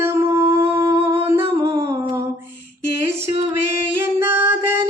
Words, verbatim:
നമോ നമോ യേശുവേ